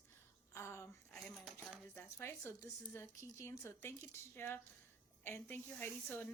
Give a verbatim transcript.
Um, I have my own challenges, that's why. So this is a keychain. So thank you, Tisha, and thank you, Heidi. So